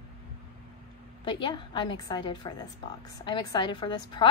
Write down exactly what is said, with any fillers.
But yeah, I'm excited for this box. I'm excited for this project.